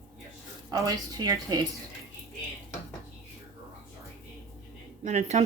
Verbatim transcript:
Always to your taste. I'm going to dump